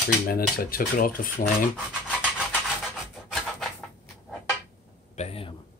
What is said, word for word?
three minutes. I took it off the flame. Bam.